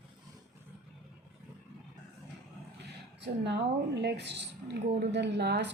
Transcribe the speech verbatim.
So now let's go to the last